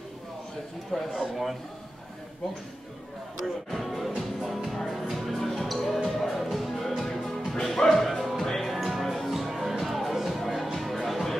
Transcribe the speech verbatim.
If you press one. One.